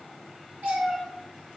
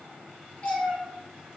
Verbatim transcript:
(no speech)